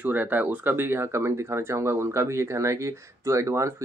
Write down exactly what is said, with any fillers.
Issue रहता है उसका भी यहाँ कमेंट दिखाना चाहूँगा। उनका भी ये कहना है कि जो एडवांस